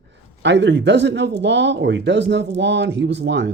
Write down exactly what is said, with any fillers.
Either he doesn't know the law or he does know the law and he was lying.